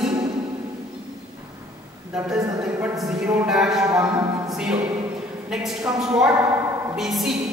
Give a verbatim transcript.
that is nothing but zero dash one zero. Next comes what? B C.